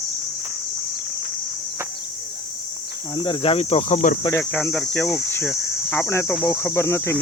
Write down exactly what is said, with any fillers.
અંદર જાવી તો ખબર પડે કે અંદર કેવું છે. આપણે તો બહુ ખબર નથી.